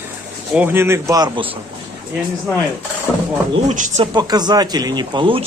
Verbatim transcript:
огненных барбусов. Я не знаю, получится показать или не получится.